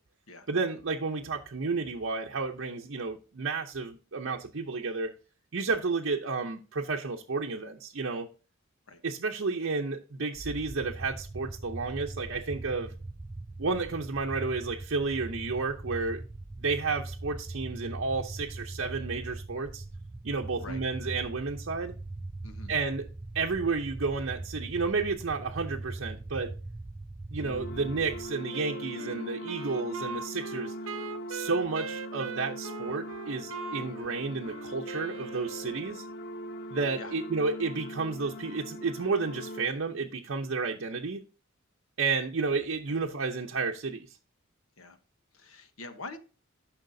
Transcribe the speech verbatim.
Yeah. But then, like, when we talk community-wide, how it brings, you know, massive amounts of people together, you just have to look at um, professional sporting events, you know, right. Especially in big cities that have had sports the longest. Like, I think of one that comes to mind right away is, like, Philly or New York, where they have sports teams in all six or seven major sports, you know, both right. men's and women's side. Mm-hmm. And everywhere you go in that city, you know, maybe it's not one hundred percent, but you know, the Knicks and the Yankees and the Eagles and the Sixers, so much of that sport is ingrained in the culture of those cities that, yeah. it, you know, it, it becomes those people. It's it's more than just fandom. It becomes their identity. And, you know, it, it unifies entire cities. Yeah. Yeah. Why did